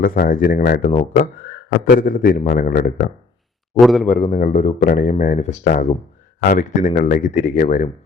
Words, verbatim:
സാഹചര്യങ്ങളായിട്ട് നോക്കുക, അത്തരത്തിലുള്ള തീരുമാനങ്ങൾ എടുക്കുക. കൂടുതൽ പേർക്കും നിങ്ങളുടെ ഒരു പ്രണയം മാനിഫെസ്റ്റ് ആകും. ആ വ്യക്തി നിങ്ങളിലേക്ക് തിരികെ വരും.